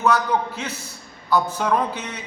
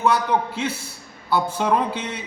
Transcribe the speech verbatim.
हुआ तो किस अफसरों की